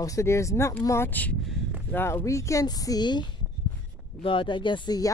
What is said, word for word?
So there's not much that we can see, but I guess the